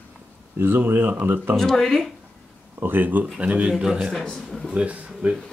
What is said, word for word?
You zoom already on the tongue. You zoom already? Okay, good. Anyway, okay, don't have. Wait, wait.